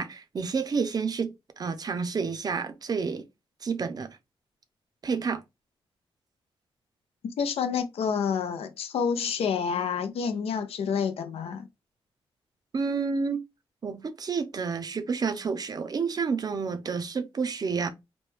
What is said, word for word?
你先可以先去呃尝试一下最基本的配套。你是说那个抽血啊、验尿之类的吗？嗯，我不记得需不需要抽血，我印象中我的是不需要。